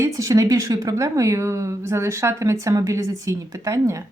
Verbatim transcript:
Здається, що найбільшою проблемою залишатиметься мобілізаційні питання.